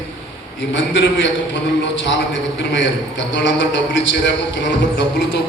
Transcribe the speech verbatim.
ఈ మందిరం యొక్క పనుల్లో చాలా నిమగ్నమయ్యారు. పెద్దవాళ్ళందరూ డబ్బులు ఇచ్చారేమో, పిల్లలందరూ డబ్బులతో